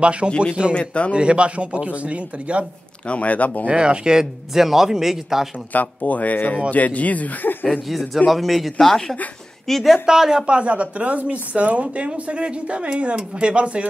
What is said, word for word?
Baixou um pouquinho. Nitrometano, ele rebaixou um pouquinho o cilindro, tá ligado? Não, mas dá bom. É, acho que é dezenove vírgula cinco de taxa, mano. Tá, porra, é, é diesel? É diesel, dezenove vírgula cinco de taxa. E detalhe, rapaziada, a transmissão tem um segredinho também, né? Revela o segredo.